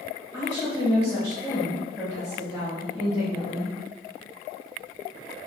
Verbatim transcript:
I shall do no such thing, protested Dowling indignantly.